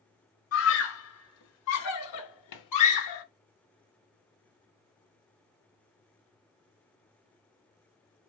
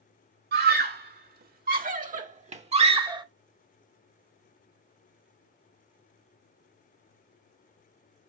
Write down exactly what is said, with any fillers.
(no speech)